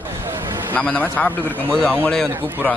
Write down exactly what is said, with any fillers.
நம்ம இந்த மாதிரி சாப்பிட்டு இருக்கும்போது அவங்களே வந்து கூப்பிடுறாங்க.